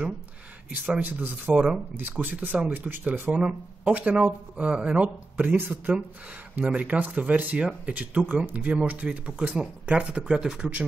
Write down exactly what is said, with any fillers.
И с това мисля да затворя дискусията, само да изключи телефона. Още една от, една от предимствата на американската версия е, че тук, и вие можете да видите по-късно, картата, която е включена